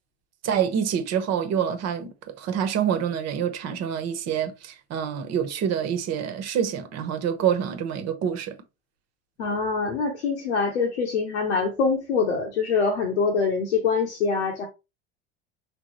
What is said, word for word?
在一起之后，又了他和他生活中的人又产生了一些嗯、呃有趣的一些事情，然后就构成了这么一个故事。啊，那听起来这个剧情还蛮丰富的，就是有很多的人际关系啊，这样